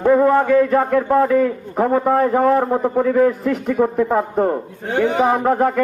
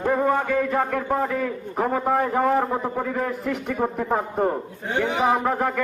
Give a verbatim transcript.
বহু আগে জাকের পার্টি ক্ষমতায় যাওয়ার মতো পরিবেশ সৃষ্টি করতে পারত, কিন্তু আমরা জাকের